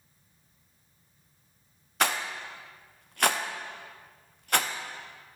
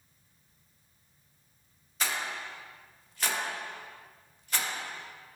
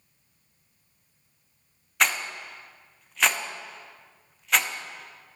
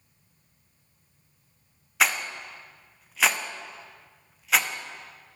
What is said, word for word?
(no speech)